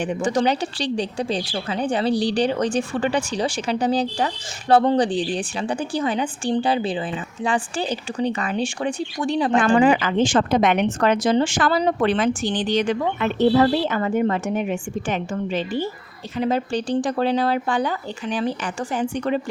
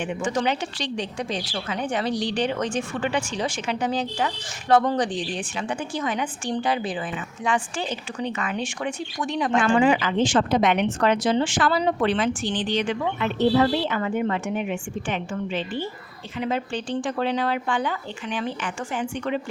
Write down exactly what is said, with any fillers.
দেবো। তো তোমরা একটা ট্রিক দেখতে পেয়েছো ওখানে যে আমি লিডের ওই যে ফুটোটা ছিল সেখানটা আমি একটা লবঙ্গ দিয়ে দিয়েছিলাম, তাতে কি হয় না স্টিমটা আর বেরোয় না। লাস্টে একটুখানি গার্নিশ করেছি পুদিনা। নামানোর আগে সবটা ব্যালেন্স করার জন্য সামান্য পরিমাণ চিনি দিয়ে দেবো। আর এভাবেই আমাদের মাটনের রেসিপিটা একদম রেডি। এখানে এবার প্লেটিংটা করে নেওয়ার পালা। এখানে আমি এত ফ্যান্সি করে